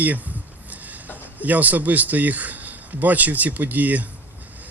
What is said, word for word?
Я особисто їх бачив, ці події.